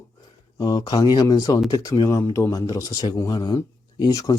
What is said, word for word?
어, 강의하면서 언택 투명함도 만들어서 제공하는 인슈컨